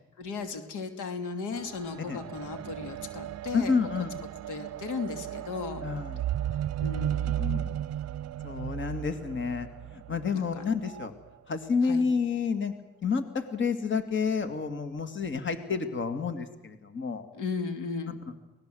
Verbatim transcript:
とりあえず携帯のね、その語ええ。学のアプリを使っうんうて、こうコツん。コツとやってるんですけど、ああ、うんうんうん。そうなんですね。ま、でも、なんかなんでしょう、初めはい。になんか決まったフレーズだけをもうもうすでに入ってるとは思うんですけれども、うんうあ、うん。ん。